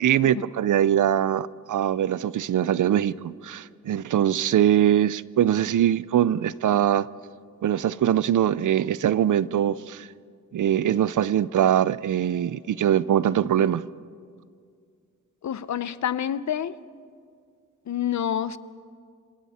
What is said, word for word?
y me tocaría ir a, a ver las oficinas allá en México. Entonces, pues no sé si con esta, bueno, esta excusa no, sino eh, este argumento eh, es más fácil entrar eh, y que no me ponga tanto problema. Uf, honestamente, no